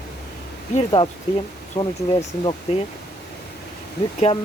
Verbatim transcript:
Bir daha tutayım. Sonucu versin noktayı. Mükemmel.